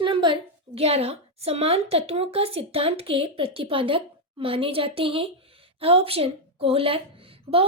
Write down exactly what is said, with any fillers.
Number ग्यारह, समान तत्वों का सिद्धांत के प्रतिपादक माने जाते हैं। Option Kohler,